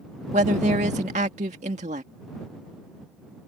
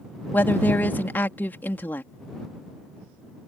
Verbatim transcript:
whether there is an active intellect.